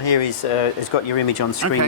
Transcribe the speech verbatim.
Here is uh, has got your image on screen. Okay.